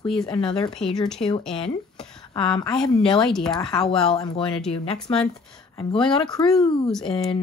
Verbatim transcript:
squeeze another page or two in. Um, I have no idea how well I'm going to do next month. I'm going on a cruise in